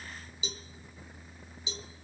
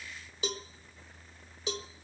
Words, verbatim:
(no speech)